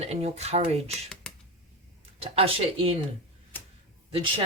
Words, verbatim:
and your courage to usher in the change